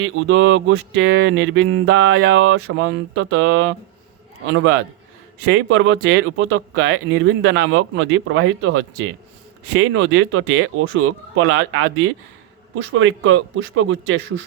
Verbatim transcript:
উদগুষ্টে নির্বিন্দায় সমন্তত। অনুবাদ: সেই পর্বতের উপত্যকায় নির্বিন্দা নামক নদী প্রবাহিত হচ্ছে। সেই নদীর তটে অশোক, পলাশ আদি পুষ্পবৃক্ষ পুষ্পগুচ্ছের সুশোভিত